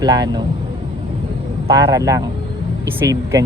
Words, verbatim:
plano para lang i-save ka